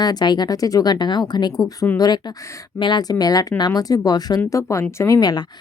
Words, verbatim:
জায়গাটা হচ্ছে যোগারডাঙ্গা, ওখানে খুব সুন্দর একটা মেলা আছে, মেলাটার নাম হচ্ছে বসন্ত পঞ্চমী মেলা।